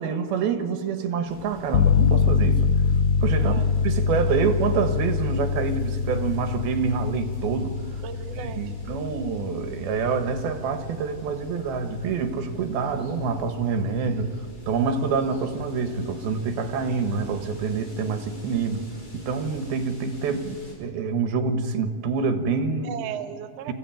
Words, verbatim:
Eu não falei que você ia se machucar, caramba. Não posso fazer isso. Poxa, então, bicicleta. Eu, quantas vezes eu já caí de bicicleta, me machuquei, me ralei todo. Então, é nessa parte que entra com mais de verdade. Filho, poxa, cuidado, vamos lá, passa um remédio. Toma mais cuidado na próxima vez, porque você não ficar caindo, né? Para você aprender a ter mais equilíbrio. Então, tem que, tem que ter é, um jogo de cintura bem... É, exatamente.